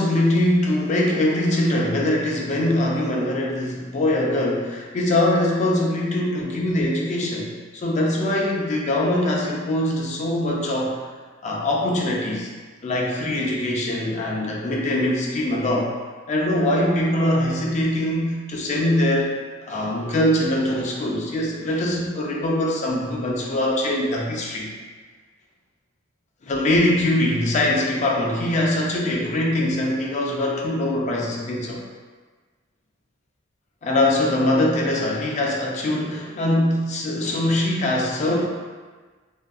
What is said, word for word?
responsibility to make every children, whether it is men or women, whether it is boy or girl, it's our responsibility to, to give the education. So that's why the government has imposed so much of uh, opportunities like free education and uh, midday meal scheme and all. I don't know why people are hesitating to send their um, girl children to the schools. Yes, let us remember some women who have changed the history. The Mary Curie, the science department, he has such a great things and he also got two Nobel Prizes, I think so. And also the Mother Teresa, he has achieved, and so so she has served